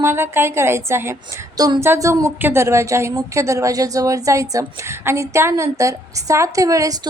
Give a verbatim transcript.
तुम्हाला काय करायचं आहे, तुमचा जो मुख्य दरवाजा आहे मुख्य दरवाजाजवळ जायचं आणि त्यानंतर सात वेळेस